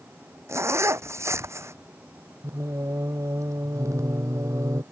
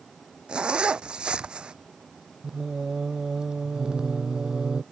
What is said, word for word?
(no speech)